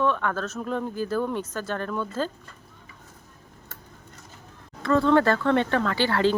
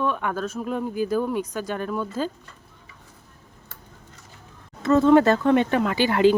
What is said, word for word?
আদা রসুনগুলো আমি দিয়ে দেবো মিক্সার জারের মধ্যে। প্রথমে দেখো আমি একটা মাটির হাঁড়ি